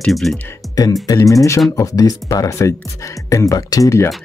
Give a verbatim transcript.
actively in elimination of these parasites and bacteria